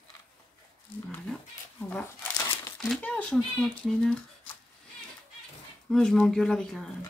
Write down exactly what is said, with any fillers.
Voilà, on va... Dégage, on se trente, tu m'énerves. Moi, je m'engueule avec la